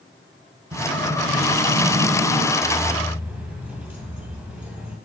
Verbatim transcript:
(no speech)